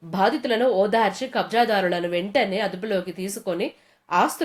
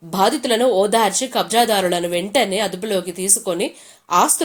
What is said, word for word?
బాధితులను ఓదార్చి కబ్జాదారులను వెంటనే అదుపులోకి తీసుకొని ఆస్తులు